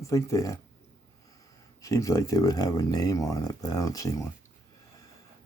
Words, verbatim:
I think they have. Seems like they would have a name on it, but I don't see one.